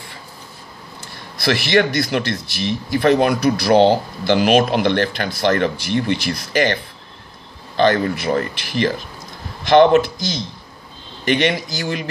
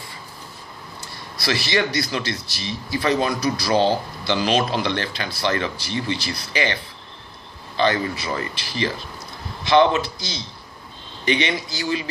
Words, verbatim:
So here this note is G. If I want to draw the note on the left hand side of G, which is F, I will draw it here. How about E? Again, E will be